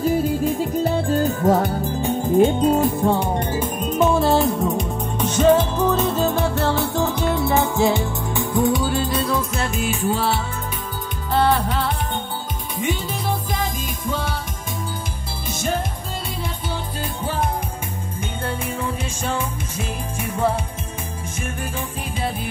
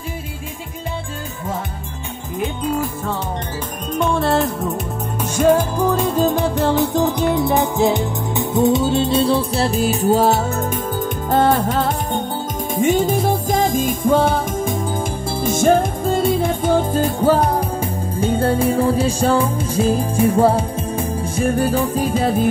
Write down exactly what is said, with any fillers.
J'ai des éclats de voix, et pourtant, mon amour, je pourrais demain faire le tour de la terre pour une danse avec toi. Ah ah, une danse avec toi, je ferai n'importe quoi. Les années n'ont bien changé, tu vois, je veux danser ta vie.